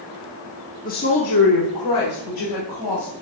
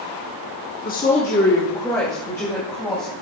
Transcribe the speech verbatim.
The soldiery of Christ, which it had cost